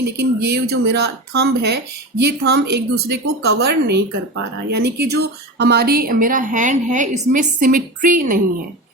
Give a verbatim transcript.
लेकिन ये जो मेरा थंब है ये थंब एक दूसरे को कवर नहीं कर पा रहा, यानी कि जो हमारी मेरा हैंड है इसमें सिमेट्री नहीं है।